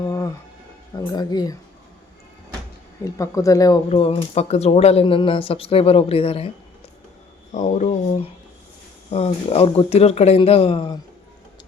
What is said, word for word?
ಹಂಗಾಗಿ ಇಲ್ಲಿ ಪಕ್ಕದಲ್ಲೇ ಒಬ್ಬರು ಪಕ್ಕದ ರೋಡಲ್ಲೇ ನನ್ನ ಸಬ್ಸ್ಕ್ರೈಬರ್ ಒಬ್ರು ಇದ್ದಾರೆ. ಅವರು ಅವ್ರಿಗೆ ಗೊತ್ತಿರೋರ ಕಡೆಯಿಂದ